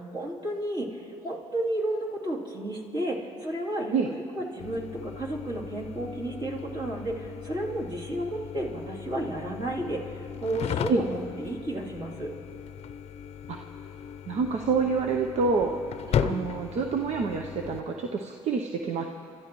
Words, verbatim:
本当に本当にいろんなことを気にして、それはゆくゆくは自分とか家族の健康を気にしていることなので、それはもう自信を持って私はやらないでほしいと思っていい気がします。あ、なんかそう言われると、あのずっとモヤモヤしてたのがちょっとすっきりしてきま